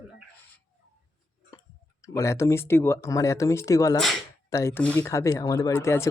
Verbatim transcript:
বলে এত মিষ্টি আমার এত মিষ্টি গলা, তাই তুমি কি খাবে? আমাদের বাড়িতে আছে